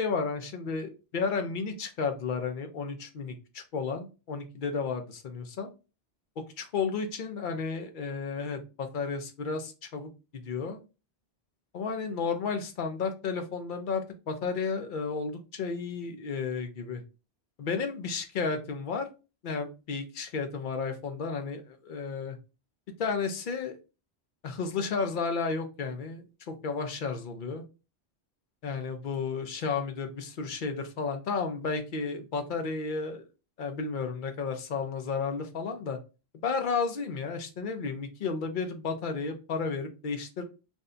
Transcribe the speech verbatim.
şey var hani şimdi bir ara mini çıkardılar hani on üç mini küçük olan. on ikide de vardı sanıyorsam. O küçük olduğu için hani e, evet, bataryası biraz çabuk gidiyor. Ama hani normal standart telefonlarında artık batarya e, oldukça iyi e, gibi. Benim bir şikayetim var. Yani bir iki şikayetim var iPhone'dan. Hani e, bir tanesi hızlı şarj hala yok yani. Çok yavaş şarj oluyor. Yani bu Xiaomi'dir bir sürü şeydir falan. Tamam belki bataryayı e, bilmiyorum ne kadar sağlığına zararlı falan da. Ben razıyım ya işte ne bileyim iki yılda bir bataryayı para verip değiştir